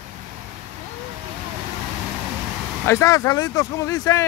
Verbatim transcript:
Ahí está, saluditos, ¿cómo dice?